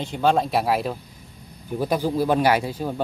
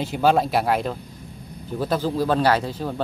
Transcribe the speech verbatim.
Chỉ mát lạnh cả ngày thôi, chỉ có tác dụng với ban ngày thôi chứ còn